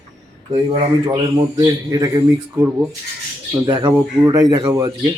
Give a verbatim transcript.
তো এবার আমি জলের মধ্যে এটাকে মিক্স করব, দেখাবো, পুরোটাই দেখাবো আজকে।